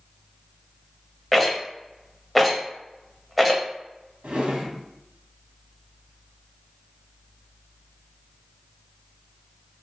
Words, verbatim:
(no speech)